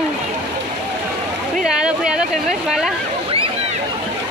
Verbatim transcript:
Cuidado, cuidado que resbala.